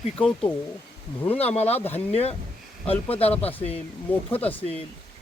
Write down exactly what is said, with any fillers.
पिकवतो म्हणून आम्हाला धान्य अल्प दरात असेल, मोफत असेल